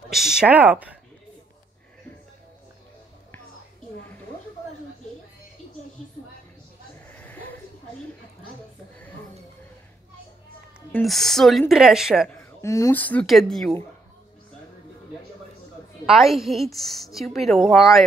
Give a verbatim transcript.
Shut up. Insulin treasure. Muslu Kadio. I hate stupid Ohio.